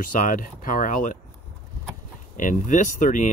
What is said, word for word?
side power outlet. And this thirty